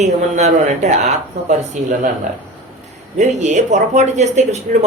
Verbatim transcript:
ఏమన్నారు అని అంటే ఆత్మ పరిశీలన అన్నారు. మీరు ఏ పొరపాటు చేస్తే కృష్ణుడు